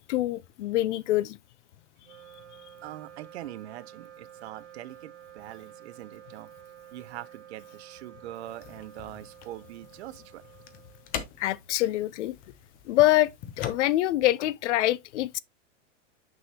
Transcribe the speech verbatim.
to vinegar. Uh, I can imagine. It's a delicate balance, isn't it? Uh, you have to get the sugar and the scoby just right. Absolutely. But when you get it right, it's